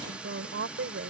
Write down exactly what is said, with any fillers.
and then after this